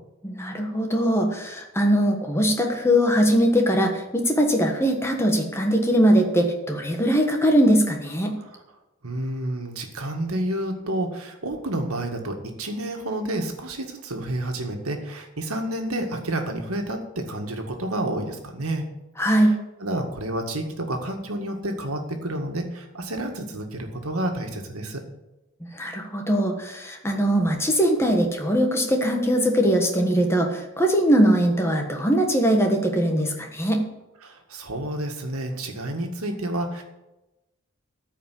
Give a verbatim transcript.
なるほど。あの、こうした工夫を始めてからミツバチが増えたと実感できるまでってどれぐらいかかるんですかね？うーん、時間で言うと、多くの場合だといちねんほどで少しずつ増え始めて、に、さんねんで明らかに増えたって感じることが多いですかね。はい。ただ、これは地域とか環境によって変わってくるので、焦らず続けることが大切です。なるほど。あの、町全体で協力して環境づくりをしてみると、個人の農園とはどんな違いが出てくるんですかね？そうですね。違いについては、